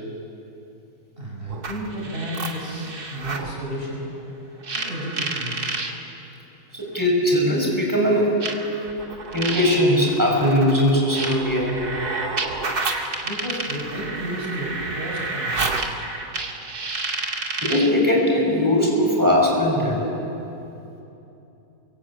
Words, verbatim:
I'm working for that is not a solution to education. So till children become an impatient after using social media because they get used to post because they get used to fast and